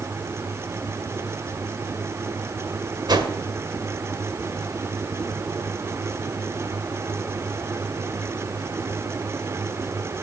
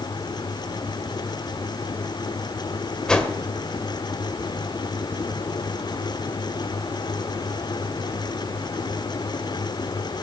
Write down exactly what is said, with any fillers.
(no speech)